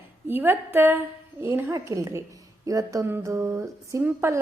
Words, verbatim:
ಇವತ್ತು ಏನು ಹಾಕಿಲ್ರಿ, ಇವತ್ತೊಂದು ಸಿಂಪಲ್